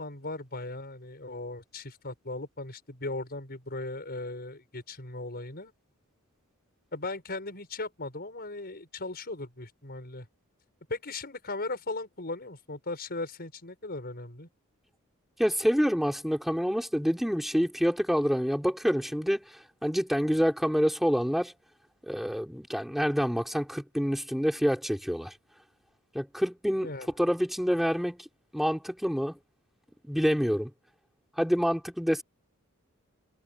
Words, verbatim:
falan var bayağı, hani o çift hatlı alıp hani işte bir oradan bir buraya e, geçirme olayını. Ya ben kendim hiç yapmadım ama hani çalışıyordur büyük ihtimalle. E peki şimdi kamera falan kullanıyor musun? O tarz şeyler senin için ne kadar önemli? Ya seviyorum aslında kamera olması da dediğim gibi şeyi fiyatı kaldıran. Ya bakıyorum şimdi hani cidden güzel kamerası olanlar e, yani nereden baksan kırk binin üstünde fiyat çekiyorlar. Ya kırk bin Yani fotoğraf içinde vermek mantıklı mı? Bilemiyorum. Hadi mantıklı